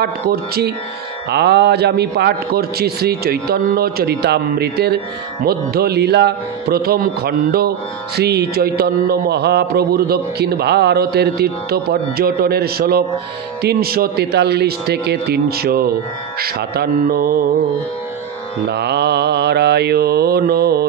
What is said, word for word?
পাঠ করছি আজ আমি পাঠ করছি শ্রী চৈতন্য চরিতামৃতের মধ্যলীলা প্রথম খণ্ড। শ্রী চৈতন্য মহাপ্রভুর দক্ষিণ ভারতের তীর্থ পর্যটনের শ্লোক তিনশো তেতাল্লিশ থেকে তিনশো সাতান্ন। নারায়ণ